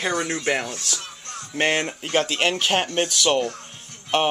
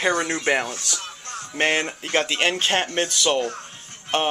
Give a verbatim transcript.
pair of New Balance. Man, you got the N CAT midsole.